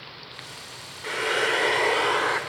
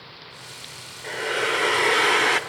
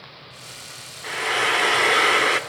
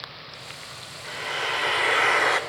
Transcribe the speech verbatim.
(no speech)